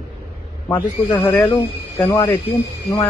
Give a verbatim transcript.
M-a dus cu zăhărelul, că nu are timp, nu mai